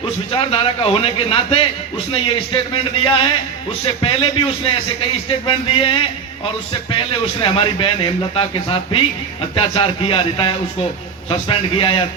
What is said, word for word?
उस विचारधारा का होने के नाते उसने ये स्टेटमेंट दिया है। उससे पहले भी उसने ऐसे कई स्टेटमेंट दिए हैं और उससे पहले उसने हमारी बहन हेमलता के साथ भी अत्याचार किया, रिटायर उसको सस्पेंड किया या